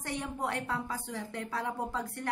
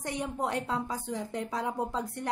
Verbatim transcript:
Sa yan po ay pampaswerte para po pag sila